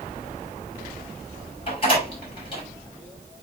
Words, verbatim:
(no speech)